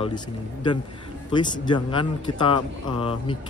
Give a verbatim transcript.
di sini. Dan please jangan kita uh, mikir